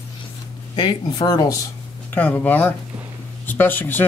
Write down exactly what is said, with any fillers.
Eight infertils. Kind of a bummer. Especially considering